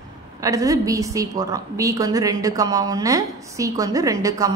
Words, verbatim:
அடுத்தது B C போடுறோம். B க்கு வந்து ரெண்டு, ஒன்று, C க்கு வந்து ரெண்டு,